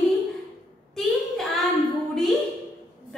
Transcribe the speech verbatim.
think and Woody